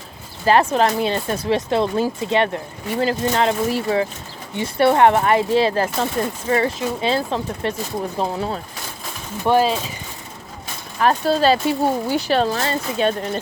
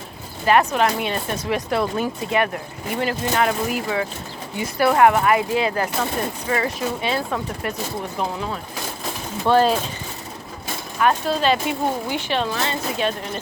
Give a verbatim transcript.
That's what I mean, in a sense, we're still linked together. Even if you're not a believer, you still have an idea that something spiritual and something physical is going on. But I feel that people, we should align together in a